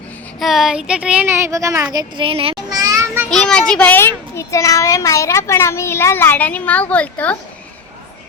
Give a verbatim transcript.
इथे ट्रेन आहे बघा, मागे ट्रेन आहे. ही माझी बहीण, हिचं नाव आहे मायरा, पण आम्ही हिला लाडाने माऊ बोलतो.